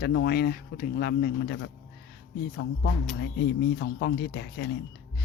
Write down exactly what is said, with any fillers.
จะน้อยนะพูดถึงลำหนึ่งมันจะแบบมีสองป้องอะไรเอ้ยมีสองป้องที่แตกแค่นี้